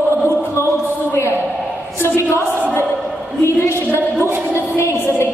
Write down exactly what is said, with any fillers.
a good clothes to wear. So because the leadership, that those are the things that they